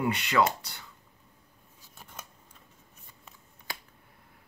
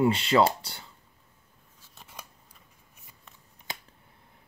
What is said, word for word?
shot.